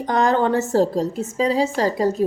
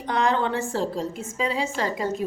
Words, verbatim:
Are on a circle, किस पर है? सर्कल के